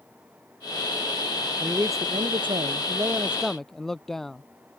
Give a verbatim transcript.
When he reached the end of the train, he lay on his stomach and looked down.